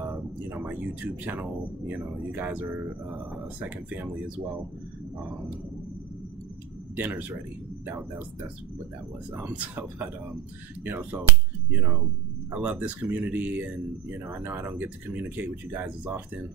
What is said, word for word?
Uh, you know, my YouTube channel, you know, you guys are uh, a second family as well. Um, dinner's ready. That, that was, that's what that was. Um, so, but, um, you know, so, you know, I love this community, and, you know, I know I don't get to communicate with you guys as often.